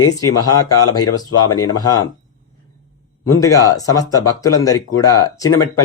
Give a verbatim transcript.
జై శ్రీ మహాకాల భైరవ స్వామినే నమః. ముందుగా సమస్త భక్తులందరికీ కూడా చిన్నమెట్పల్లి